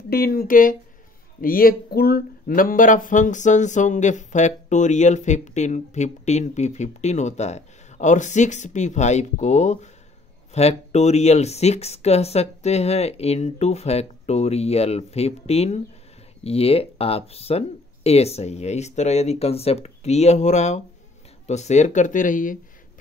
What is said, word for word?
Fifteen के ये कुल नंबर ऑफ फंक्शंस होंगे factorial fifteen fifteen P fifteen होता है, और सिक्स पी फाइव को फैक्टोरियल सिक्स कह सकते हैं इनटू फैक्टोरियल फिफ्टीन। ये ऑप्शन ए सही है। इस तरह यदि कंसेप्ट क्लियर हो रहा हो तो शेयर करते रहिए।